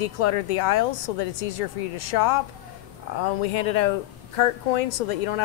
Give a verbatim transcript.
decluttered the aisles so that it's easier for you to shop. Um, we handed out cart coins so that you don't have